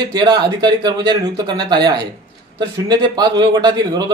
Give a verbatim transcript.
तेरा अधिकारी कर्मचारी नियुक्त करण्यात आले आहेत. तर शून्य ते पाच वयोगटातील गरोदर